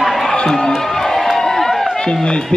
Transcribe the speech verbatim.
Some, some